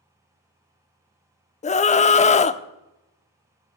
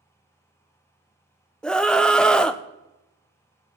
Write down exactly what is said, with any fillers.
(no speech)